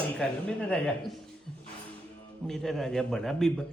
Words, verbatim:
ਕੀ ਕਰ ਮੇਰਾ ਰਾਜਾ ਮੇਰਾ ਰਾਜਾ ਬੜਾ ਬੀਬਾ